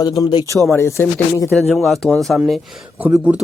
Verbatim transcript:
তোমরা দেখছো আমার এস এম টেকনিক চ্যালেঞ্জ এবং আজ তোমাদের সামনে খুবই গুরুত্ব